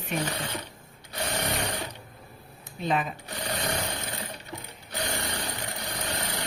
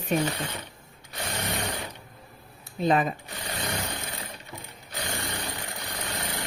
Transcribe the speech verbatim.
దీనికి ఇలాగా